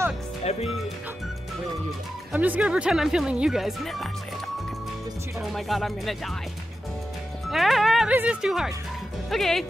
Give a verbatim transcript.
Every where you look. I'm just gonna pretend I'm filming you guys. No, actually a dog. There's two dogs. Oh my god, I'm gonna die. Ah, this is too hard. Okay.